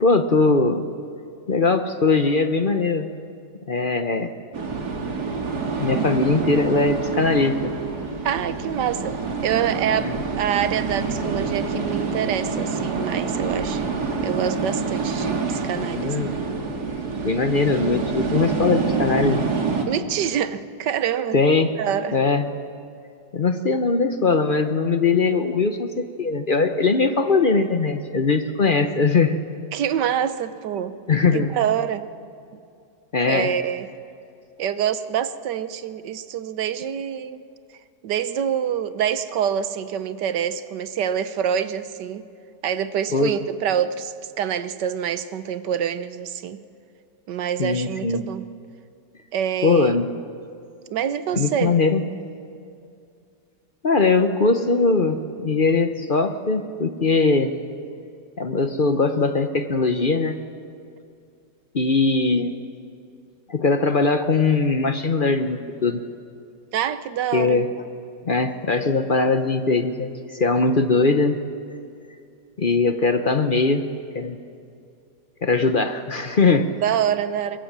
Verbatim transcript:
Pô, tô... Legal, psicologia é bem maneiro. É... Minha família inteira ela é psicanalista. Ah, que massa. Eu, é a, a área da psicologia que me interessa, assim, mais, eu acho. Eu gosto bastante de psicanálise. Hum, bem maneiro. Meu tio tem uma escola de psicanálise. Mentira! Caramba! Tem, cara. É. Eu não sei o nome da escola, mas o nome dele é Wilson Cerqueira. Eu- Ele é meio famosinho na internet, às vezes tu conhece. Que massa, pô. Que da hora. É, É, eu gosto bastante. Estudo desde, desde o, da escola, assim, que eu me interesso. Comecei a ler Freud, assim. Aí depois fui indo pô, para outros psicanalistas mais contemporâneos, assim. Mas sim, acho muito bom. sim. Pô, É, mas e é muito você? maneiro. Cara, eu curso engenharia de software porque eu sou, gosto bastante de tecnologia, né? E eu quero trabalhar com machine learning no futuro. Ah, que da hora. Porque é, eu acho essa parada de inteligência artificial muito doida e eu quero estar no meio, quero, quero ajudar. Da hora, da hora.